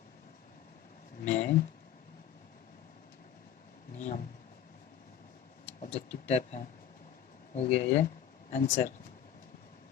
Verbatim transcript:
में नियम objective type है। हो गया ये आंसर।